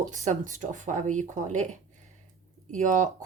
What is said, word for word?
some stuff, whatever you call it, your